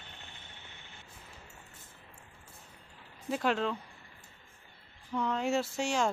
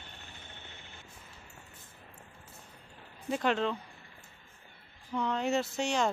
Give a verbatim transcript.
दिखा रहा हूँ। हाँ इधर से ही आ